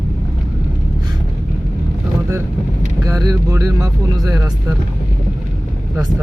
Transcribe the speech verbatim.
আমাদের গাড়ির বডির মাপ অনুযায়ী রাস্তার রাস্তা